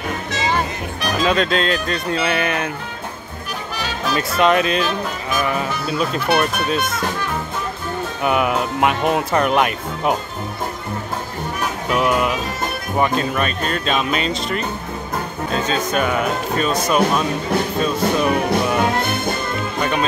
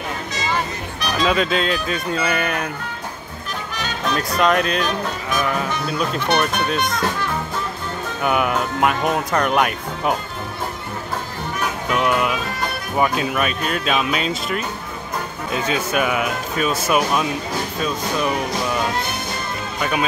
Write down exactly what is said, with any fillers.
Another day at Disneyland. I'm excited. Uh, been looking forward to this uh, my whole entire life. Oh, so uh, walking right here down Main Street. It just uh, feels so un. It feels so uh, like I'm